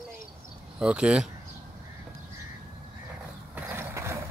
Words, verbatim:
Okay.